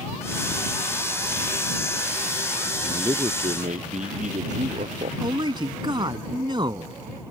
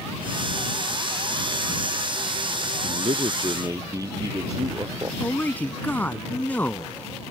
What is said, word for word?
Literature may be either true or false. Almighty God, no.